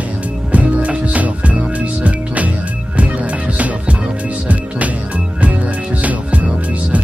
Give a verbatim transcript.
Relax yourself now, please settle down. Relax yourself now, please settle down. Relax yourself now, please settle down.